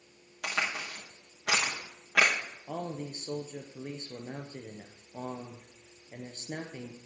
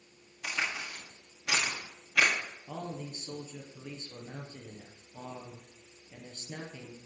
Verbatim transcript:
All of these soldier police were mounted and armed, and they're snapping